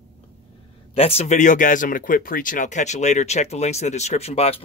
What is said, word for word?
That's the video, guys. I'm going to quit preaching. I'll catch you later. Check the links in the description box.